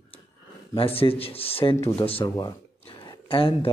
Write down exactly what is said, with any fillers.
message sent to the server, and the